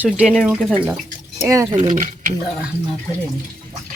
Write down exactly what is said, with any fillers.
তুই ড্রেনের মুখে ফেললাম, এখানে ফেলিনি। না না ফেলিনি।